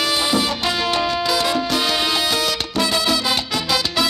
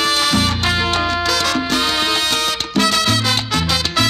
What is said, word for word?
(no speech)